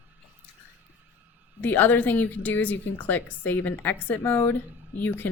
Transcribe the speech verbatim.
The other thing you can do is you can click save and exit mode. You can